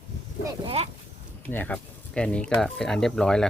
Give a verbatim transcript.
เสร็จแล้วเนี่ยครับแค่นี้ก็เป็นอันเรียบร้อยแล้ว